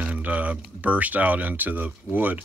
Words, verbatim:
and uh, burst out into the wood.